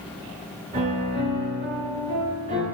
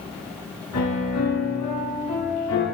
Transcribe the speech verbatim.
(no speech)